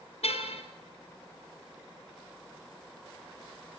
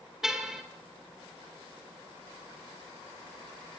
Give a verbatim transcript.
(no speech)